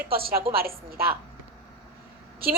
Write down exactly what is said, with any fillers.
것이라고 말했습니다.